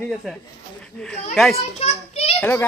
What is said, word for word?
ঠিক আছে guys, hello.